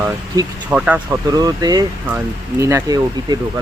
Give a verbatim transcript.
ঠিক ছটা সতেরোতে নীনাকে ওটিতে ঢোকা